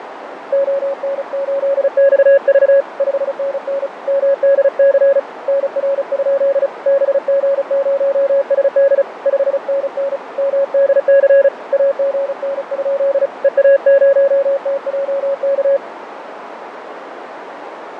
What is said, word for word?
(no speech)